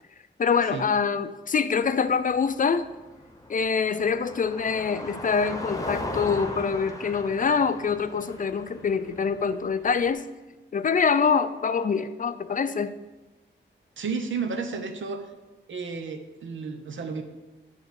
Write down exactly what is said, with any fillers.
Pero bueno, Sí, ah, sí, creo que este plan me gusta. Eh, sería cuestión de, de estar en contacto para ver qué novedad o qué otra cosa tenemos que planificar en cuanto a detalles. Creo que vamos, vamos bien, ¿no? ¿Te parece? sí, sí, me parece. De hecho, eh, l- o sea, lo que